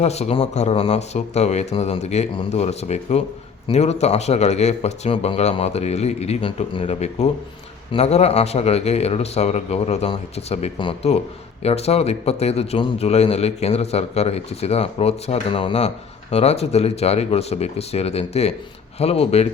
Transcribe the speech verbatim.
ಸುಗಮ ಕಾರ್ಯವನ್ನು ಸೂಕ್ತ ವೇತನದೊಂದಿಗೆ ಮುಂದುವರಿಸಬೇಕು. ನಿವೃತ್ತ ಆಶಾಗಳಿಗೆ ಪಶ್ಚಿಮ ಬಂಗಾಳ ಮಾದರಿಯಲ್ಲಿ ಇಡೀಗಂಟು ನೀಡಬೇಕು. ನಗರ ಆಶಾಗಳಿಗೆ ಎರಡು ಸಾವಿರ ಗೌರವಧನ ಹೆಚ್ಚಿಸಬೇಕು ಮತ್ತು ಎರಡು ಸಾವಿರದ ಇಪ್ಪತ್ತೈದು ಜೂನ್ ಜುಲೈನಲ್ಲಿ ಕೇಂದ್ರ ಸರ್ಕಾರ ಹೆಚ್ಚಿಸಿದ ಪ್ರೋತ್ಸಾಹ ಧನವನ್ನು ರಾಜ್ಯದಲ್ಲಿ ಜಾರಿಗೊಳಿಸಬೇಕು ಸೇರಿದಂತೆ ಹಲವು ಬೇಡಿಕೆ